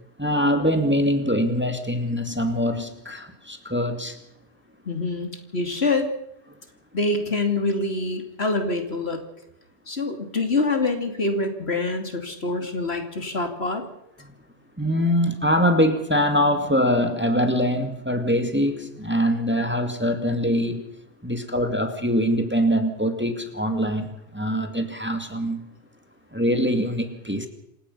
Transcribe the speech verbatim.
Uh, I've been meaning to invest in some more sk- skirts. Hmm. You should. They can really elevate the look. So, do you have any favorite brands or stores you like to shop at? Mm, I'm a big fan of uh, Everlane for basics, and I have certainly discovered a few independent boutiques online uh, that have some really unique pieces.